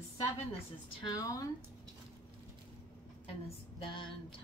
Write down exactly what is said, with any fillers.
seven, this is town, and this then